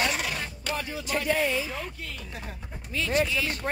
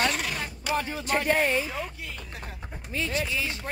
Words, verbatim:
Today, me